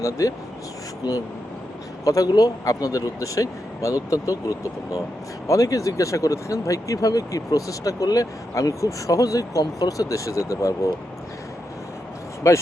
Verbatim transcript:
আপনাদের কথাগুলো আপনাদের উদ্দেশ্যেই মানে অত্যন্ত গুরুত্বপূর্ণ। অনেকে জিজ্ঞাসা করে থাকেন, ভাই কিভাবে কি প্রসেসটা করলে আমি খুব সহজেই কম খরচে দেশে যেতে পারবো। ভাই